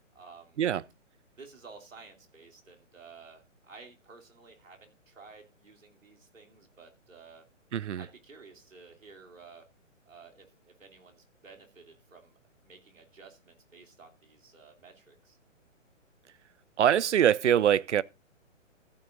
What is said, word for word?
Um, Yeah. and this is all science based, and uh, I personally haven't tried using these things, but uh, Mhm. I'd be curious to hear uh, uh, if if anyone's benefited from making adjustments based on these uh, metrics. Honestly, I feel like, uh